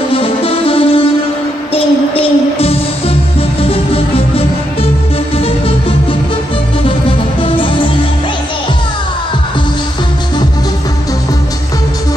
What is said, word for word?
(no speech)